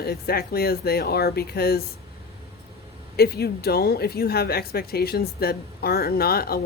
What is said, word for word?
exactly as they are, because if you don't, if you have expectations that are not aligned